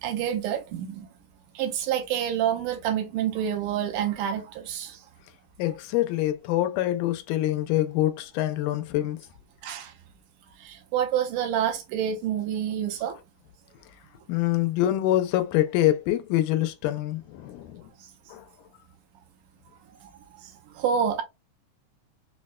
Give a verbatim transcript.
I get that. It's like a longer commitment to a world and characters. Exactly, thought I do still enjoy good standalone films. What was the last great movie you saw? Mm, Dune was a pretty epic, visually stunning. Oh,